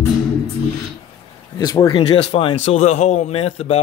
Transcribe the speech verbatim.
It's working just fine. So the whole myth about